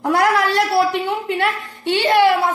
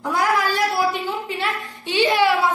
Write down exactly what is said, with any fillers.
ഒന്നാമത് നല്ല കോട്ടിങ്ങും പിന്നെ ഈ